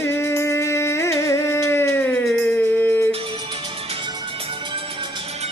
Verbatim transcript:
(no speech)